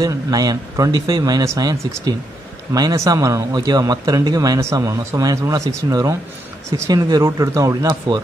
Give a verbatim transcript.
Nine, twenty five minus nine sixteen, மைனஸாக பண்ணணும். ஓகேவா, மற்ற ரெண்டுக்கும் மைனஸாக பண்ணணும். ஸோ மைனஸ் பண்ணால் சிக்ஸ்டீன் வரும். சிக்ஸ்டீனுக்கு ரூட் எடுத்தோம் அப்படின்னா ஃபோர்.